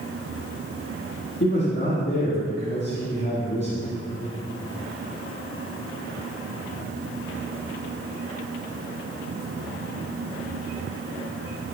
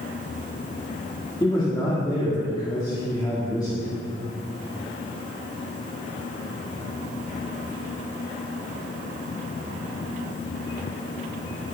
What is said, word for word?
He was not there because he had risen.